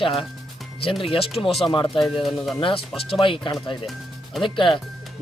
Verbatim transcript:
ರಾಷ್ಟ್ರ ಜನರಿಗೆ ಎಷ್ಟು ಮೋಸ ಮಾಡ್ತಾ ಇದೆ ಅನ್ನೋದನ್ನು ಸ್ಪಷ್ಟವಾಗಿ ಕಾಣ್ತಾ ಇದೆ. ಅದಕ್ಕೆ